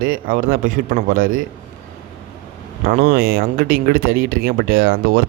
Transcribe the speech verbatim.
அவர் தான் இப்போ ஷூட் பண்ண போகிறாரு. நானும் அங்கிட்டு இங்கிட்டு தேடிக்கிட்டு இருக்கேன். பட் அந்த ஒரு